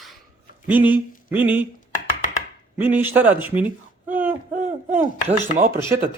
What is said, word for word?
Mini, Mini, Mini, šta radiš, Mini? Želiš se malo prošetati?